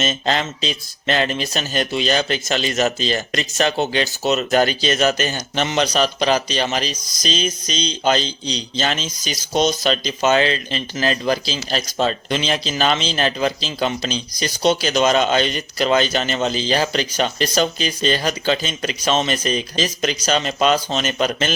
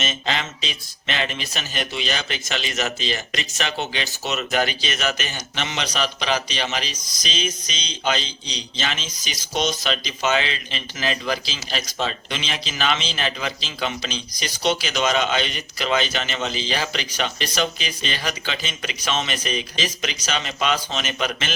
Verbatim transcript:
में M teach में admission हेतु यह परीक्षा ली जाती है। परीक्षा को गेट स्कोर जारी किए जाते हैं। नंबर सात पर आती है हमारी सी सी आई ई यानी Cisco certified internet working expert. दुनिया की नामी नेटवर्किंग कंपनी सिस्को के द्वारा आयोजित करवाई जाने वाली यह परीक्षा विश्व की बेहद कठिन परीक्षाओं में से एक है। इस परीक्षा में पास होने पर